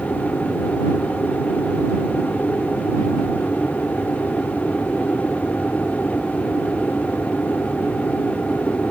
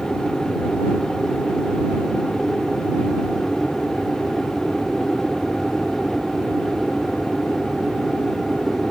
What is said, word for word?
(no speech)